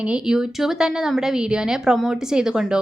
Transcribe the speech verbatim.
YouTube തന്നെ നമ്മുടെ വീഡിയോനെ promote ചെയ്ത് കൊണ്ടുപോകും.